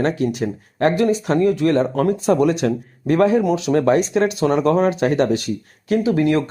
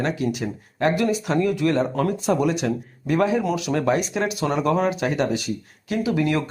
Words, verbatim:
গয়না কিনছেন। একজন স্থানীয় জুয়েলার অমিত শাহ বলেছেন, বিবাহের মরশুমে বাইশ ক্যারেট সোনার গহনার চাহিদা বেশি, কিন্তু বিনিয়োগ